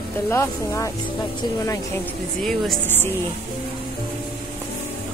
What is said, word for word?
The last thing I expected when I came to the zoo was to see